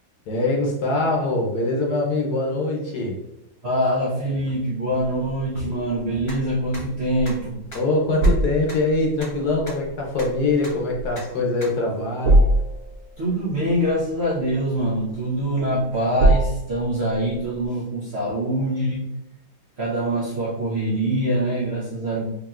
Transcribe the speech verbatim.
E aí, Gustavo, beleza, meu amigo? Boa noite. Fala, Felipe, boa noite, mano. Beleza? Quanto tempo? Ô, quanto tempo, e aí, tranquilão? Como é que tá a família? Como é que tá as coisas aí, o trabalho? Tudo bem, graças a Deus, mano. Tudo na paz. Estamos aí, todo mundo com saúde, cada um na sua correria, né? Graças a